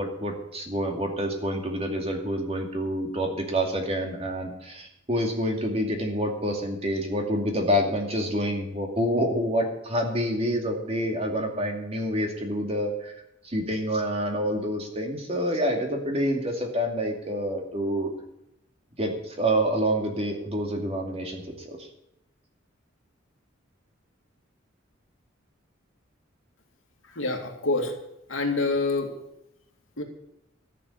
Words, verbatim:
what what's going, what is going to be the result, who is going to top the class again, and who is going to be getting what percentage, what would be the backbenchers doing, who, who what are the ways of they are gonna find new ways to do the cheating and all those things. So yeah, it is a pretty impressive time, like uh, to get uh, along with the those examinations itself. Yeah, of course. And uh,